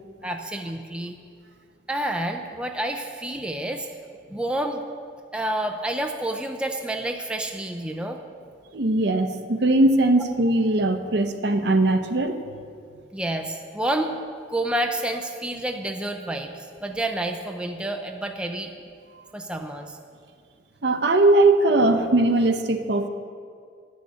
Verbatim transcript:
Absolutely. And what I feel is warm. Uh, I love perfumes that smell like fresh leaves, you know? Yes, green scents feel uh, crisp and unnatural. Yes. Warm gourmand scents feel like desert vibes, but they are nice for winter and but heavy for summers. Uh, I like uh, minimalistic perfume.